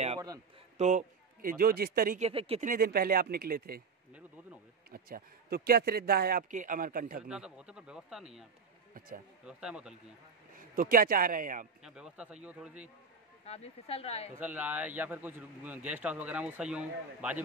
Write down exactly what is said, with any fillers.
आप तो जो जिस तरीके से कितने दिन पहले आप निकले थे? मेरे को दो दिन हो गए। अच्छा, तो क्या श्रद्धा है आपके अमरकंटक में? तो बहुत है पर व्यवस्था नहीं है। अच्छा, व्यवस्था बहुत हल्की है। तो क्या चाह रहे हैं आप? यहाँ व्यवस्था सही हो, थोड़ी सी आदमी फिसल रहा है फिसल रहा है या फिर कुछ गेस्ट हाउस वगैरह वो सही हो, बाजी